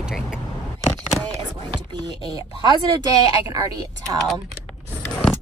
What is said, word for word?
drink. Today is going to be a positive day. I can already tell.